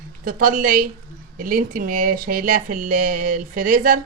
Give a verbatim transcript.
تطلعي اللي انت شايلاه في الفريزر